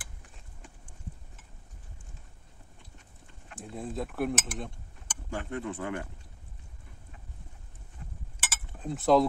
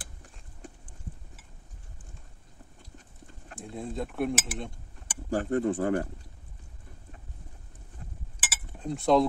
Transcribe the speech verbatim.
Elleriniz dert görmüyorsun hocam. Afiyet olsun abi. Hem sağlık